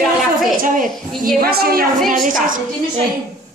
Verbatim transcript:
A la fe. Y llevaban una cesta.